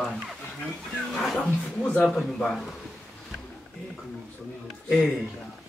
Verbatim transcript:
Akamfukuza hapa nyumbani. Eh.